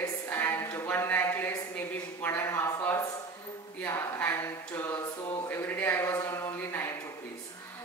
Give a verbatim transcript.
and one necklace maybe one and a half hours. Yeah, and uh, so every day I was on only nine rupees.